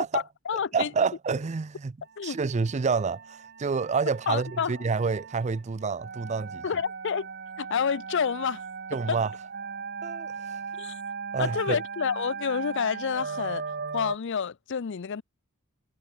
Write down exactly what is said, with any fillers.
确实是这样的，就而且爬的时候嘴里还会还会嘟囔嘟囔几句，还会咒骂，咒骂。啊，特别是我有时候感觉真的很荒谬，就你那个